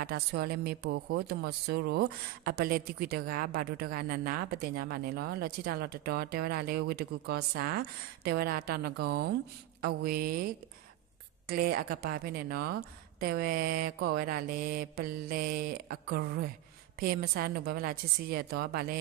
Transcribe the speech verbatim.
ta sole me poho to mosoro apaleti kwitaga badotaga nana patenya manelo lo chita lo to tewara le wituku kosa tewara tanagong awe kle akapa pene no tewe ko wera le ple akore pe masanu babala chisi ye to bale